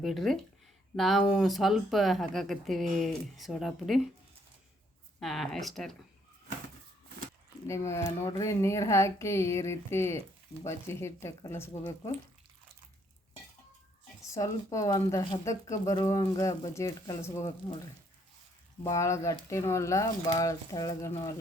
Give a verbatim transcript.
ಬಿಡ್ರಿ. ನಾವು ಸ್ವಲ್ಪ ಹಾಕಾಕತ್ತೀವಿ ಸೋಡಾ ಪುಡಿ. ಹಾಂ ಅಷ್ಟೇ ರೀ. ನಿಮಗೆ ನೋಡಿರಿ, ನೀರು ಹಾಕಿ ಈ ರೀತಿ ಬಜ್ಜಿ ಹಿಟ್ಟು ಕಲಿಸ್ಕೋಬೇಕು. ಸ್ವಲ್ಪ ಒಂದು ಹದಕ್ಕೆ ಬರುವಂಗೆ ಬಜ್ಜಿ ಹಿಟ್ಟು ಕಲಿಸ್ಕೋಬೇಕು ನೋಡಿರಿ. ಭಾಳ ಗಟ್ಟಿನೂ ಅಲ್ಲ, ಭಾಳ ತೆಳ್ಳಗನೂ ಅಲ್ಲ.